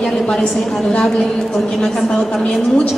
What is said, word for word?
A ella le parece adorable, con quien ha cantado también muchas